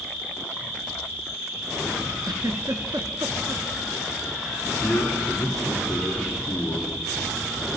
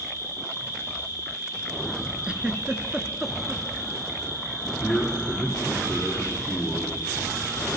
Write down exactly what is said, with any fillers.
Hier ist der Winter.